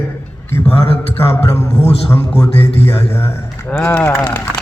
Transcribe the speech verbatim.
कि भारत का ब्रह्मोस हमको दे दिया जाए।